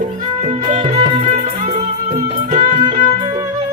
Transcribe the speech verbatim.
(no speech)